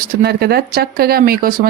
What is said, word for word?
చూస్తున్నారు కదా, చక్కగా మీకోసం